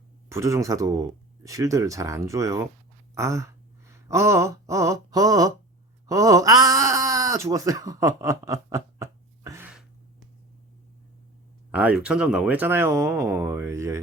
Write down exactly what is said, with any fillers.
부조종사도 실드를 잘 안 줘요. 아, 어, 어, 어, 어, 아, 죽었어요. 아, 육천 점 너무했잖아요.